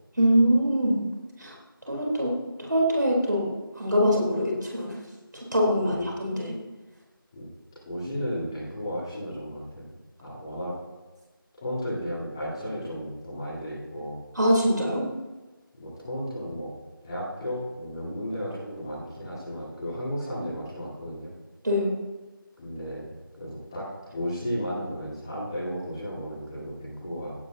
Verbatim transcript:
음. 토론토 토론토에도 안 가 봐서 모르겠지만 좋다고는 많이 하던데. 음, 도시는 밴쿠버가 훨씬 더 좋은 것 같아요. 아, 워낙 토론토에 비하면 발전이 좀 더 많이 돼 있고, 아 진짜요? 뭐 토론토는 뭐 대학교, 뭐 명문대가 조금 더 많긴 하지만 그 한국 사람들이 많긴 많거든요. 네. 근데 그래서 딱 도시만 보면 사람 빼고 도시만 보면 그래도 밴쿠버가